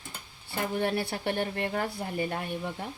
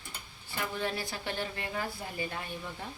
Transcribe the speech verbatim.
साबुदाण्याचा colour वेगळाच झालेला आहे बघा.